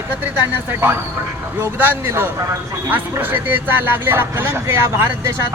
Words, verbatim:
एकत्रित आणण्यासाठी योगदान दिलं. अस्पृश्यतेचा लागलेला कलंक या भारत देशात